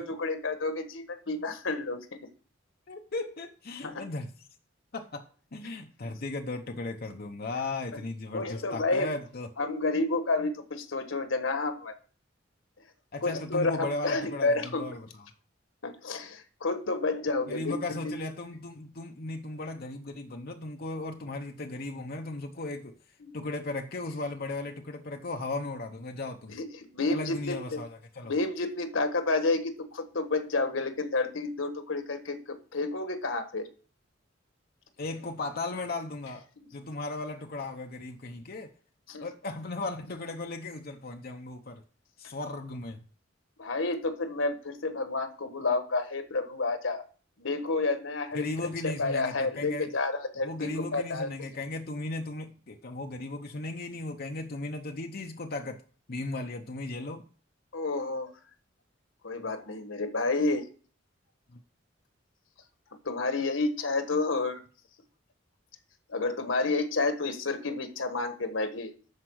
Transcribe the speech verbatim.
टुकड़े कर दोगे, जीवन बीमा कर लोगे। धरती के दो टुकड़े कर दूंगा, इतनी कुछ जबरदस्त तो भाई, ताकत तो। हम गरीबों का भी तो कुछ सोचो जनाब। अच्छा, कुछ तो तो तुमको बड़े वाला रफ्तार टुकड़ा दे करो, दूंगा, और बताओ। खुद तो बच जाओगे गरीबों का सोच लिया तुम तुम तुम नहीं, तुम बड़ा गरीब गरीब बन रहे हो, तुमको और तुम्हारे जितने गरीब होंगे ना, तुम सबको एक टुकड़े पे रख के, उस वाले बड़े वाले टुकड़े पे रखो, हवा में उड़ा दूंगा, जाओ तुम भीम अलग जितनी दुनिया बसाओ जाके, चलो। भीम जितनी ताकत आ जाएगी तो खुद तो बच जाओगे, लेकिन धरती दो टुकड़े करके क- फेंकोगे कहाँ फिर? एक को पाताल में डाल दूंगा, जो तुम्हारा वाला टुकड़ा होगा गरीब कहीं के, और अपने वाले टुकड़े को लेके उधर पहुंच जाऊंगा ऊपर, स्वर्ग में। भाई तो फिर मैं फिर से भगवान को बुलाऊंगा, हे प्रभु आजा, देखो यह नया गरीबों हेलिकॉप्टर की नहीं छपाया सुनेंगे, है, तब कहेंगे, लेके जा रहा है वो धरती को गरीबों की नहीं पाताल में। सुनेंगे, कहेंगे तुम ही ने तुमने वो गरीबों की सुनेंगे ही नहीं, वो कहेंगे तुम ही ने तो दी थी इसको ताकत भीम वाली, अब तुम ही झेलो। ओह, कोई बात नहीं मेरे भाई, अब तुम्हारी यही इच्छा है तो, अगर तुम्हारी यही इच्छा है तो ईश्वर की भी इच्छा मान के मैं भी